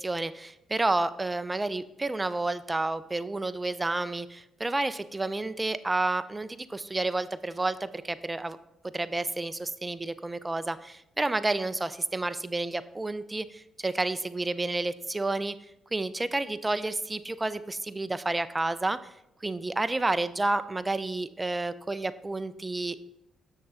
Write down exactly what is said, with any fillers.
Però, uhm, magari per una volta o per uno o due esami, provare effettivamente a non ti dico studiare volta per volta perché per av potrebbe essere insostenibile come cosa, però magari, non so, sistemarsi bene gli appunti, cercare di seguire bene le lezioni, quindi cercare di togliersi più cose possibili da fare a casa, quindi arrivare già magari, uhm, con gli appunti